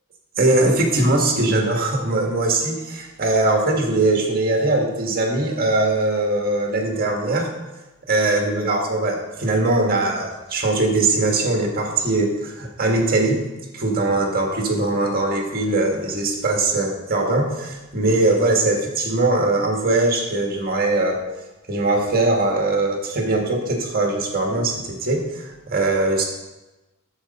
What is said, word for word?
Heu, effectivement, c'est ce que j'adore, moi moi aussi. Heu, en fait, je voulais je voulais y aller avec des amis, heu, l'année dernière. Heu, mais malheureusement, bah, finalement, on a changé de destination. On est parti, heu, en Italie, du coup, dans dans plutôt dans dans les villes, heu, les espaces, heu, urbains. Mais, heu, ouais, c'est effectivement, heu, un voyage que j'aimerais, heu, que j'aimerais faire, heu, très bientôt, peut-être, heu, j'espère bien cet été. Heu